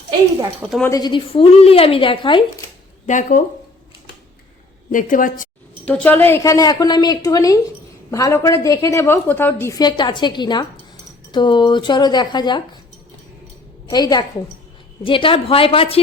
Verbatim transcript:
এই দেখো তোমাদের যদি ফুললি আমি দেখাই, দেখো দেখতে পাচ্ছ তো। চলো এখানে এখন আমি একটুখানি ভালো করে দেখে নেব কোথাও ডিফেক্ট আছে কি না। তো চলো দেখা যাক। এই দেখো, যেটা ভয় পাচ্ছি